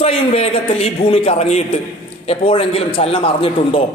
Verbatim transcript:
ഇത്രയും വേഗത്തിൽ ഈ ഭൂമി കറങ്ങിയിട്ട് എപ്പോഴെങ്കിലും ചലനം അറിഞ്ഞിട്ടുണ്ടോ?